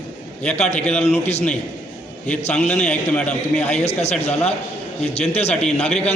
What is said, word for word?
एका ठेकेदाराला नोटीस नाही, हे चांगलं नाही. ऐकतं मॅडम, तुम्ही आय एस पॅसाठी झाला, हे जनतेसाठी नागरिकांसाठी